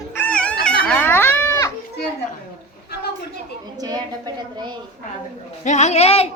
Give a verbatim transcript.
Hey!